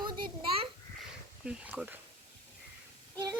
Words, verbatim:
ಕೊಡು